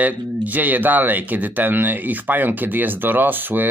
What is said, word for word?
dzieje dalej, kiedy ten ich pająk, kiedy jest dorosły,